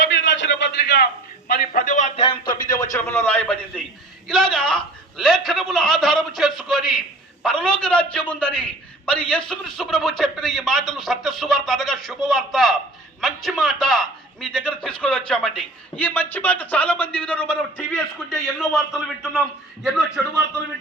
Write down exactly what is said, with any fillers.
రాసిన పత్రిక మరి పదవ అధ్యాయం తొమ్మిదవ వచనంలో రాయబడింది. ఇలాగా లేఖనముల ఆధారం చేసుకొని పరలోక రాజ్యం ఉందని మరి యేసుక్రీస్తు ప్రభు చెప్పిన ఈ మాటలు సత్య సువార్త అనగా శుభవార్త, మంచి మాట మీ దగ్గర తీసుకొని వచ్చామండి. ఈ మంచి మాట చాలా మంది వినరు. మనం టీవీ వేసుకుంటే ఎన్నో వార్తలు వింటున్నాం, ఎన్నో చెడు వార్తలు వింటున్నాం.